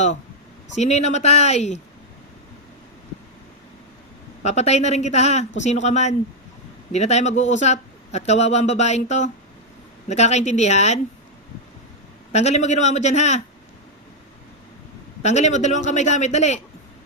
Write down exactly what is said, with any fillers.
Oh, sino yung namatay? Papatay na rin kita ha, kung sino ka man. Hindi na tayo mag-uusap. At kawawa ang babaeng to. Nagkakaintindihan? Tanggalin mo ginawa mo dyan ha. Tanggalin mo, dalawang kamay gamit, dali.